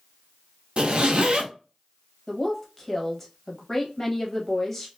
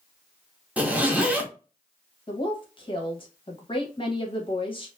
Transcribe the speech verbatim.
The wolf killed a great many of the boys